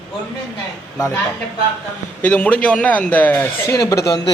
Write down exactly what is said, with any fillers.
இது முடிஞ்ச உடனே அந்த சீனி பிரத்தை வந்து